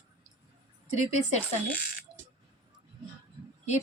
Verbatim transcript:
Three piece sets అండి. ఈ